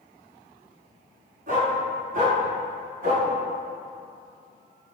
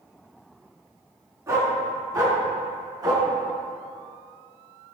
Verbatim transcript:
(no speech)